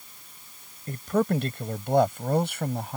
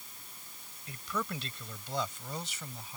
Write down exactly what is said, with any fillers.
A perpendicular bluff rose from the